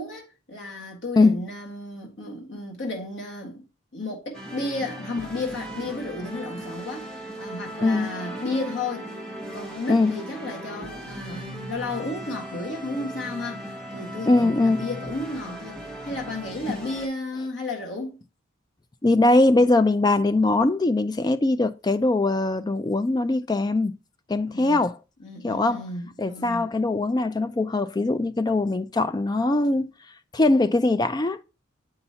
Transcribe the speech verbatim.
á là tôi Ừm. định, ờm, ừm, ừm, tôi định, ờ, một ít bia, hông, bia pha bia với rượu thì nó lộn xộn quá, ờ, hoặc Ừm. là bia thôi, còn con nít Ừm. thì chắc là cho, ờ, lâu lâu uống nước ngọt bữa chắc cũng hông sao ha, thì tôi tôi Ừm, nghĩ là ừm. bia và uống nước ngọt thôi. Hay là bà nghĩ là bia hay là rượu? Thì đây, bây giờ mình bàn đến món thì mình sẽ đi được cái đồ, ờ, đồ uống nó đi kèm, kèm Ừm, theo, ừm, hiểu ừm, không? ừm, Để sao ừm. cái đồ uống nào cho nó phù hợp, ví dụ như cái đồ mình chọn nó thiên về cái gì đã.